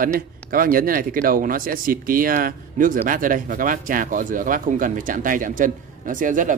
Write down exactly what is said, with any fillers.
ấn này, các bác nhấn như này thì cái đầu của nó sẽ xịt cái nước rửa bát ra đây, và các bác chà cọ rửa các bác không cần phải chạm tay chạm chân, nó sẽ rất là